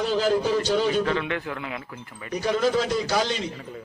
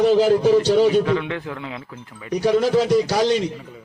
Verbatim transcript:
గారు ఇద్దరు చెరో చూపు ఇక్కడ ఉన్నటువంటి కాలనీని